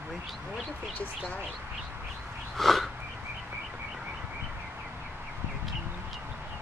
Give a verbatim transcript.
I wonder if he just died.